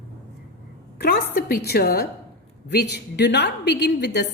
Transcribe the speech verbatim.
Cross the picture which do not begin with the